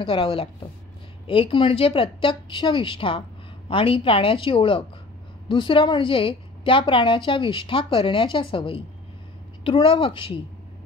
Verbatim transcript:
करावं लागतं. एक म्हणजे प्रत्यक्ष विष्ठा आणि प्राण्याची ओळख, दुसरं म्हणजे त्या प्राण्याच्या विष्ठा करण्याच्या सवयी. तृणभक्षी